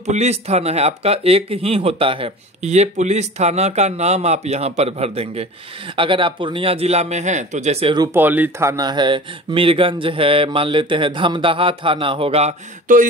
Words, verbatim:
Police थाना है आपका एक ही होता है, ये पुलिस थाना का नाम आप यहाँ पर भर देंगे। अगर आप पूर्णिया जिला में हैं तो जैसे रुपौली थाना है, मीरगंज है, मान लेते हैं धमदाहा थाना होगा, तो